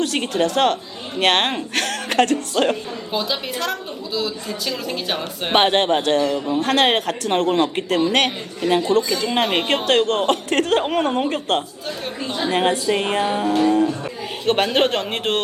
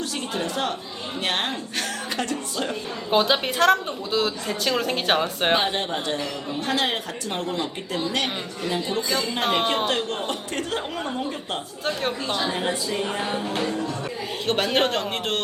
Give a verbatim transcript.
소식이 들어서 그냥 가졌어요. 어차피 사람도 모두 대칭으로 생기지 않았어요? 맞아요, 맞아요. 하나에 같은 얼굴은 없기 때문에 음. 그냥 그렇게 쫑남이 귀엽다 이거. 어머나 너무 귀엽다. 진짜 귀엽다. 안녕하세요. 이거 만들어준 언니도